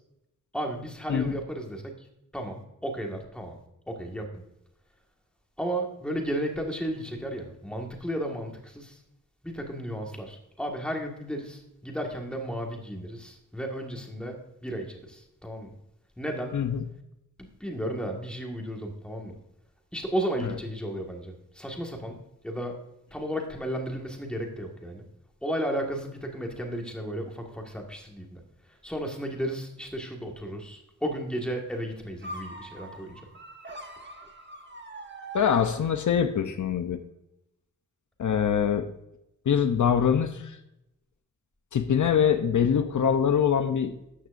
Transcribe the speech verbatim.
Abi biz her Hı. yıl yaparız desek tamam, okeyler, tamam, okey yapın. Ama böyle geleneklerde şey ilgi çeker ya, mantıklı ya da mantıksız bir takım nüanslar. Abi her yıl gideriz, giderken de mavi giyiniriz ve öncesinde bira içeriz, tamam mı? Neden? Hı hı. Bilmiyorum neden, bir şey uydurdum, tamam mı? İşte o zaman ilgi Evet. çekici oluyor bence. Saçma sapan ya da tam olarak temellendirilmesine gerek de yok yani. Olayla alakasız bir takım etkenler içine böyle ufak ufak serpiştirdiğinde. Sonrasında gideriz işte şurada otururuz. O gün gece eve gitmeyiz gibi gibi şeyler koyunca. Ve aslında şey yapıyorsun onu bir. Ee, bir davranış tipine ve belli kuralları olan bir